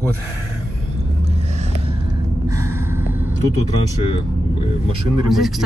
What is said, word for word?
Вот. Тут вот раньше машины ремонтировали.